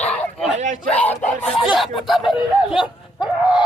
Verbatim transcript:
Ay, ay,